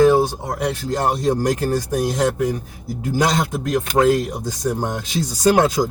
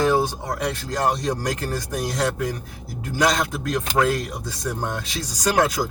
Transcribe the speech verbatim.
are actually out here making this thing happen. You do not have to be afraid of the semi. She's a semi truck